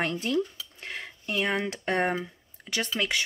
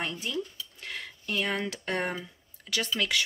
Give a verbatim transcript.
binding, and um, just make